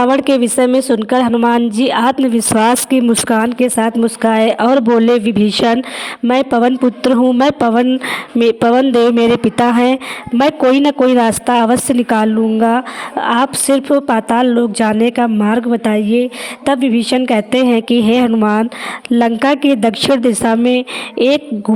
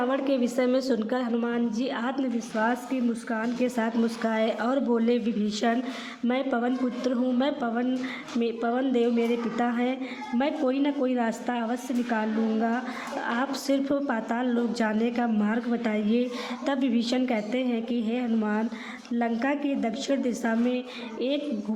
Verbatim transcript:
रावण के विषय में सुनकर हनुमान जी आत्मविश्वास की मुस्कान के साथ मुस्काए और बोले, विभीषण, मैं पवन पुत्र हूँ, मैं पवन में पवन देव मेरे पिता हैं, मैं कोई ना कोई रास्ता अवश्य निकाल लूँगा, आप सिर्फ पाताल लोक जाने का मार्ग बताइए। तब विभीषण कहते हैं कि हे हनुमान, लंका के दक्षिण दिशा में एक